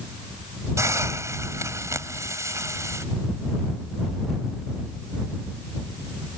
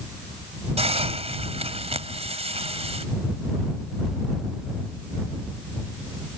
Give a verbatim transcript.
(no speech)